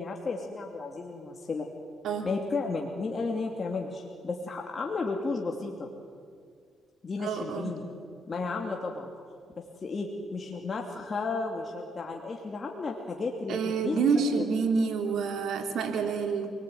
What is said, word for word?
عارفة ياسمين عبد العزيز الممثلة، ما اه. هي بتعمل، مين قال ان هي بتعملش؟ بس ح- عاملة رتوش بسيطة. دينا اه. اه. الشربيني، ما هي عاملة طبعا، بس ايه، مش نافخة وشد على الاخر، عاملة الحاجات اللي آه، تديها دينا شكل. الشربيني واسماء جلال.